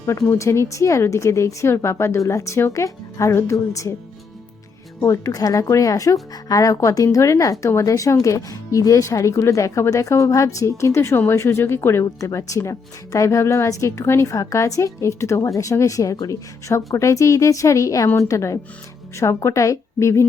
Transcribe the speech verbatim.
But মুছে নিচ্ছি আর ওদিকে দেখছি ওর পাপা দোলাচ্ছে ওকে আর ও দুলছে। ও একটু খেলা করে আসুক। আর কদিন ধরে না তোমাদের সঙ্গে ঈদের শাড়িগুলো দেখাবো দেখাবো ভাবছি, কিন্তু সময় সুযোগই করে উঠতে পারছি না। তাই ভাবলাম আজকে একটুখানি ফাঁকা আছে, একটু তোমাদের সঙ্গে শেয়ার করি। সবকটাই যে ঈদের শাড়ি এমনটা নয়, সবকটাই বিভিন্ন